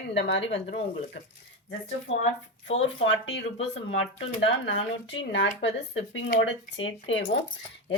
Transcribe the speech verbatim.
இந்த மாதிரி வந்துடும் உங்களுக்கு. Just for four forty rupees மட்டும்தான், நானூற்றி நாற்பது ஷிப்பிங்கோட சேர்த்தேவும்.